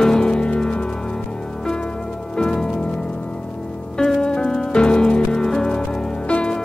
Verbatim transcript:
(no speech)